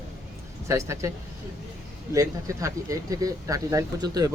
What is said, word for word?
Size থাকছে length থাকছে thirty eight থেকে থার্টি নাইন পর্যন্ত।